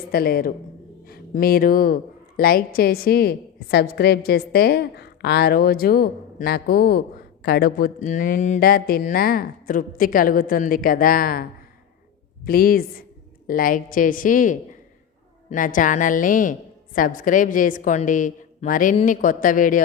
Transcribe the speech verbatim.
చేస్తలేరు. మీరు లైక్ చేసి సబ్స్క్రైబ్ చేస్తే ఆ రోజు నాకు కడుపు నిండా తిన్న తృప్తి కలుగుతుంది కదా. ప్లీజ్ లైక్ చేసి నా ఛానల్ని సబ్స్క్రైబ్ చేసుకోండి. మరిన్ని కొత్త వీడియో